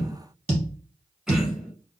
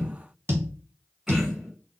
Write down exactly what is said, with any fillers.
(no speech)